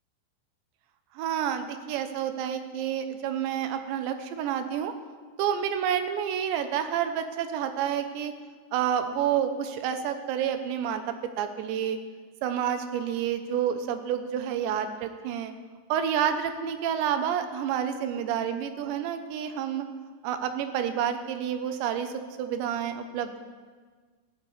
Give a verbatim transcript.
हाँ, देखिए ऐसा होता है कि जब मैं अपना लक्ष्य बनाती हूँ, तो मेरे माइंड में यही रहता है, हर बच्चा चाहता है कि अ, वो कुछ ऐसा करे अपने माता-पिता के लिए, समाज के लिए, जो सब लोग जो है याद रखें। और याद रखने के अलावा हमारी ज़िम्मेदारी भी तो है ना कि हम अ, अपने परिवार के लिए वो सारी सुख-सुविधाएँ उपलब्ध